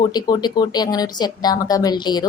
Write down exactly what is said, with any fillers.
കൂട്ടി കൂട്ടി കൂട്ടി അങ്ങനെ ഒരു ചെക്ക് ഡാമൊക്കെ ബിൽഡ് ചെയ്തു.